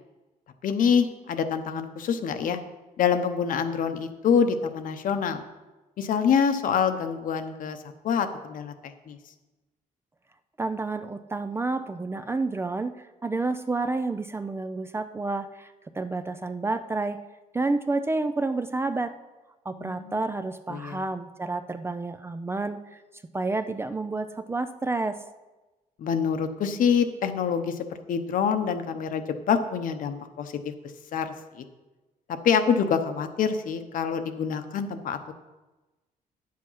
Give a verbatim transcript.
Tapi nih, ada tantangan khusus nggak ya dalam penggunaan drone itu di taman nasional? Misalnya soal gangguan ke satwa atau kendala teknis. Tantangan utama penggunaan drone adalah suara yang bisa mengganggu satwa, keterbatasan baterai, dan cuaca yang kurang bersahabat. Operator harus Oh ya, paham cara terbang yang aman supaya tidak membuat satwa stres. menurutku sih teknologi seperti drone dan kamera jebak punya dampak positif besar sih. Tapi aku juga khawatir sih kalau digunakan tanpa aturan.